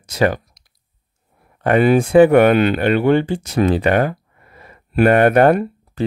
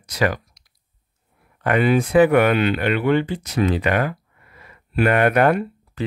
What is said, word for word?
척. 안색은 얼굴빛입니다. 나단,